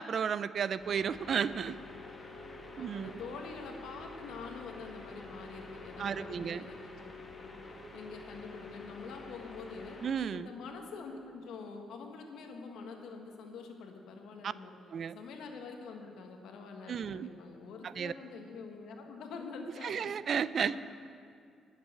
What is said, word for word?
அப்புறம் நம்மளுக்கு அது போயிரும். ம். அந்த தோழிகள பார்த்து நானும் வந்து அந்த மாரி மாறியிருக்கேன். எனக்கு அருமைங்க. வந்து எங்க தண்ணி குடிக்க நம்மலாம் போகும்போது, இந்த ம். மனசு வந்து கொஞ்சம் அவங்களுக்குமே ரொம்ப மனது வந்து சந்தோஷப்படுது. பரவால்ல நம்ம ஆமாங்க. சமையலறை வரைக்கும் வந்திருக்காங்க. பரவால்ல ம். அப்டிம்பாங்க. ஒரு அதேதான். சிலர் வந்து ஐயோ! இவங்க இறந்துட்டாங்கன்னு நெனச்சுட்டாங்க.